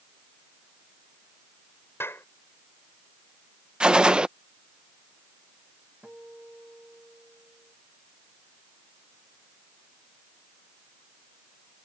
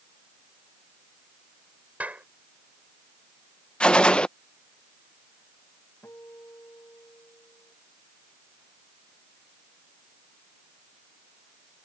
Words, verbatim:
(no speech)